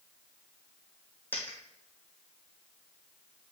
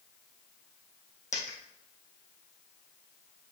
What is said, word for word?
(no speech)